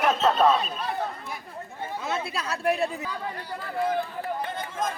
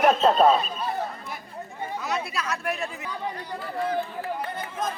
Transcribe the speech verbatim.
টাকা আমার দিকে হাত বাইরে দিবি।